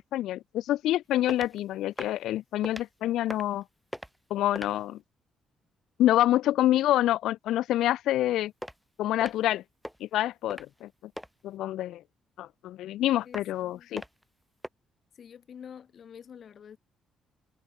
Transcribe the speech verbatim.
español. Eso sí, español latino, ya que el español de España no, como no, no va mucho conmigo o no, o, o no se me hace como natural. Quizás es por, por, por donde, donde vivimos, Sí, pero sí. sí, sí, yo opino lo mismo, la verdad.